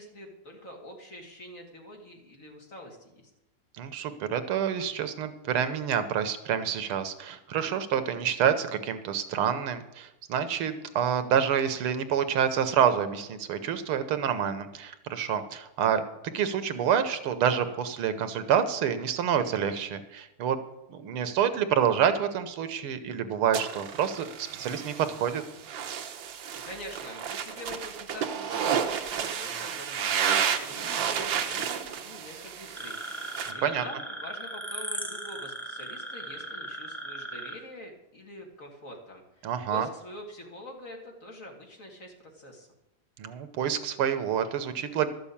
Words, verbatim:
если только общее ощущение тревоги или усталости есть. Ну, супер. Это, если честно, прям меня просит прямо сейчас. Хорошо, что это не считается каким-то странным. Значит, а, даже если не получается сразу объяснить свои чувства, это нормально. Хорошо. А такие случаи бывают, что даже после консультации не становится легче. И вот ну, мне стоит ли продолжать в этом случае, или бывает, что просто специалист не подходит? Конечно, если первая консультация не помогает, возможно, надо менять подход или ехать быстрее. Иногда Понятно. важно попробовать другого специалиста, если не чувствуешь доверия или комфорта. Поиск Ага. своего психолога– это тоже обычная часть процесса. Ну, поиск своего. Это звучит лог-